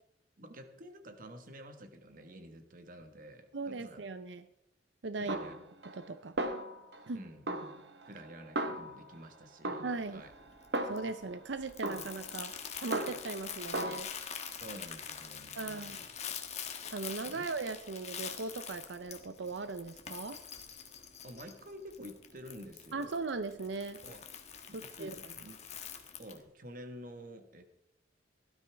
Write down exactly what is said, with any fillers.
まあ、逆になんか楽しめましたけどね、家にずっといたので、なんか、そうですよね。普段やるね、こととか。うん、普段やらないこともできましたし、はい。はい。そうですよね。家事ってなかなか溜まってっちゃいますもんね。そうなんですよね。はい。あの、長いお休みで旅行とか行かれることはあるんですか？あ、毎回結構行ってるんですあ、よ。そうなんですね。あ、どっちですか？実は、はい、去年の、え、